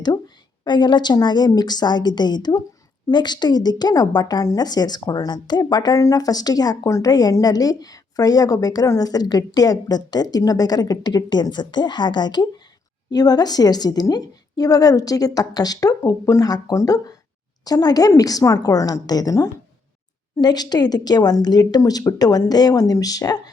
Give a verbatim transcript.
ಇದು ಇವಾಗೆಲ್ಲ ಚೆನ್ನಾಗಿ ಮಿಕ್ಸ್ ಆಗಿದೆ ಇದು. ನೆಕ್ಸ್ಟ್ ಇದಕ್ಕೆ ನಾವು ಬಟಾಣಿನ ಸೇರಿಸ್ಕೊಳ್ಳೋಣಂತೆ. ಬಟಾಣಿನ ಫಸ್ಟಿಗೆ ಹಾಕ್ಕೊಂಡ್ರೆ ಎಣ್ಣೆಲಿ ಫ್ರೈ ಆಗೋಬೇಕಾದ್ರೆ ಒಂದೊಂದ್ಸರಿ ಗಟ್ಟಿ ಆಗಿಬಿಡುತ್ತೆ, ತಿನ್ನಬೇಕಾದ್ರೆ ಗಟ್ಟಿ ಗಟ್ಟಿ ಅನಿಸುತ್ತೆ. ಹಾಗಾಗಿ ಇವಾಗ ಸೇರಿಸಿದ್ದೀನಿ. ಇವಾಗ ರುಚಿಗೆ ತಕ್ಕಷ್ಟು ಉಪ್ಪನ್ನು ಹಾಕ್ಕೊಂಡು ಚೆನ್ನಾಗೇ ಮಿಕ್ಸ್ ಮಾಡ್ಕೊಳ್ಳೋಣಂತೆ ಇದನ್ನು. ನೆಕ್ಸ್ಟ್ ಇದಕ್ಕೆ ಒಂದು ಲಿಡ್ ಮುಚ್ಚಿಬಿಟ್ಟು ಒಂದೇ ಒಂದು ನಿಮಿಷ